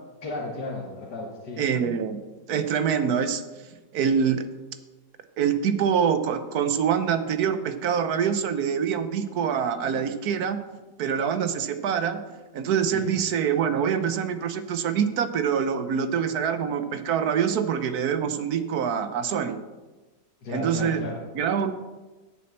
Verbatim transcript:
Claro, claro, verdad, sí, sí. Eh, es tremendo, es el, el tipo con, con su banda anterior, Pescado Rabioso, le debía un disco a, a la disquera, pero la banda se separa. Entonces él dice, bueno, voy a empezar mi proyecto solista, pero lo, lo tengo que sacar como Pescado Rabioso porque le debemos un disco a, a Sony. Claro, claro, Entonces claro. graba,